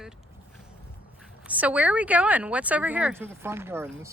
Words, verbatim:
So where are we going? What's over here? To the front garden. This